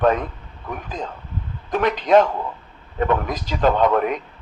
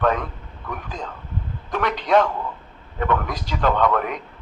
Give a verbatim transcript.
कुंती तुमे ठिया हुओ एवं निश्चित भाव